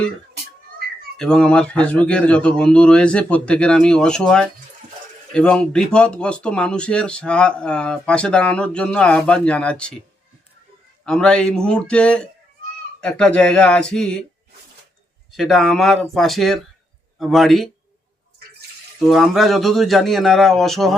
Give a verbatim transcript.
এবং আমার ফেসবুকের যত বন্ধু রয়েছে প্রত্যেকের আমি অসহায় এবং বিপদগ্রস্ত মানুষের পাশে দাঁড়ানোর জন্য আহ্বান জানাচ্ছি। আমরা এই মুহূর্তে একটা জায়গা আছি, সেটা আমার পাশের বাড়ি। তো আমরা যতদূর জানি এনারা অসহায়।